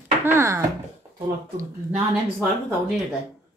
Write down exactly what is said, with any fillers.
Ha. Dolapta nanemiz vardı da o nerede?